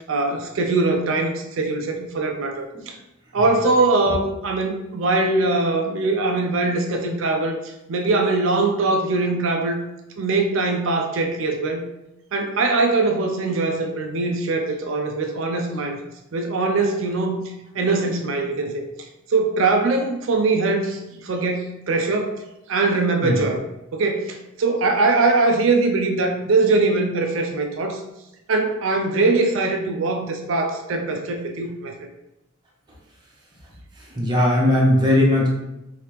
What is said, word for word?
uh, schedule or time schedule set for that matter. Also, uh, I mean, while uh, you- I mean, while discussing travel, maybe I mean, long talks during travel make time pass gently as well. And I, I kind of also enjoy simple meals shared with honest, with honest smiles, with honest, you know, innocent smile, you can say. So traveling for me helps forget pressure and remember joy. Okay, so I, I, I I seriously believe that this journey will refresh my thoughts, and I'm really excited to walk this path step by step with you, my friend. Yeah, I'm, I'm very much